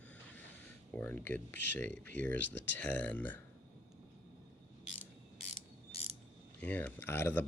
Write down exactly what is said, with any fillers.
we're in good shape. Here's the ten. Yeah, out of the